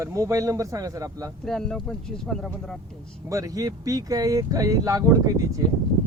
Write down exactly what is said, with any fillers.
Mobile number सांगा sir आपला. त्र्याण्णव पंचवीस पंधरा पंधरा अठ्ठ्याऐंशी. बरं, हे पीक आहे काय लागवड कधीची आहे?